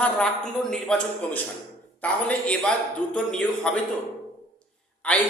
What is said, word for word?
রাখল নির্বাচন কমিশন, তাহলে এবার দ্রুত নিয়োগ হবে তো? আইন